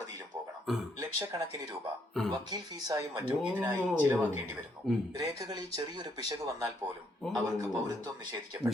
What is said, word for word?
കോടതിയിലും പോകണം. ലക്ഷക്കണക്കിന് രൂപ വക്കീൽ ഫീസായും മറ്റും ഇതിനായി ചിലവാക്കേണ്ടി വരുന്നു. രേഖകളിൽ ചെറിയൊരു പിശക് വന്നാൽ പോലും അവർക്ക് പൗരത്വം നിഷേധിക്കപ്പെടും.